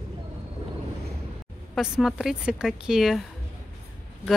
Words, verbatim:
Посмотрите, какие